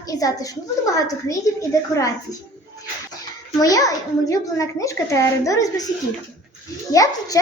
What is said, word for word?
І затишно. Тут багато квітів і декорацій. Моя улюблена книжка «Теодор з Босиківки». Я тут